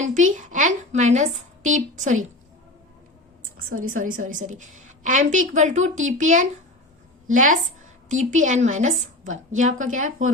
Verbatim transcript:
N P N minus T, sorry, sorry, sorry, sorry, sorry, M P equal to T P N less T P N minus one. ये आपका क्या है?